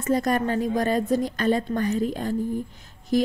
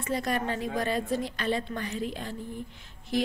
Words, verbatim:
असल्या कारणाने बऱ्याच जणी आल्यात माहेरी आणि ही